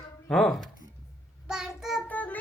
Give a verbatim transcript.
હા